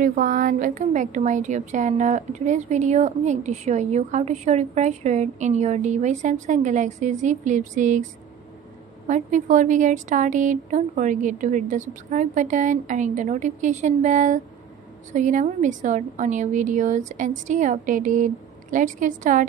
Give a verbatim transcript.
Everyone, welcome back to my YouTube channel. In today's video, I'm going to show you how to show refresh rate in your device Samsung Galaxy Z Flip six. But before we get started, don't forget to hit the subscribe button and ring the notification bell so you never miss out on your videos and stay updated. Let's get started.